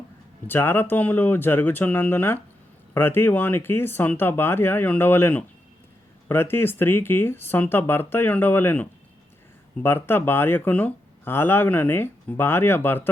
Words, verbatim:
జారత్వములు జరుగుచున్నందున ప్రతి వానికి సొంత భార్య ఉండవలెను, ప్రతి స్త్రీకి సొంత భర్త ఉండవలెను. భర్త భార్యకును అలాగుననే భార్య భర్త